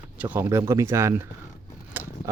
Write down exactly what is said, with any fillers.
เจ้าของเดิมก็มีการ